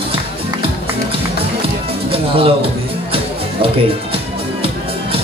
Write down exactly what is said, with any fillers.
Hello. Okay.